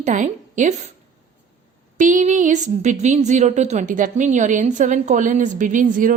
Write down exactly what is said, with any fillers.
time if P V is between zero to twenty, that means your N seven colon is between zero